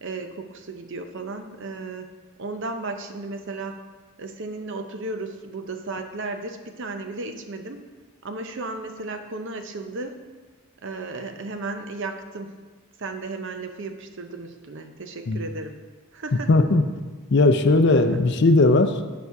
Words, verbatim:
e, kokusu gidiyor falan. E, ondan bak şimdi mesela e, seninle oturuyoruz burada saatlerdir. Bir tane bile içmedim. Ama şu an mesela konu açıldı. E, hemen yaktım. Sen de hemen lafı yapıştırdın üstüne. Teşekkür ederim. Ya şöyle bir şey de var.